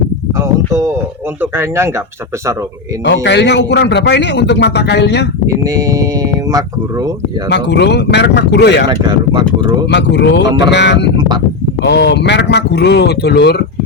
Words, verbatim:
Oh, untuk untuk kailnya nggak besar-besar Om. Ini, oh, kailnya ukuran berapa ini untuk mata kailnya? Ini Maguro ya. Maguro, merek Maguro ya? Maguro. Maguro. Nomor dengan empat. Oh, merek Maguro, dulur.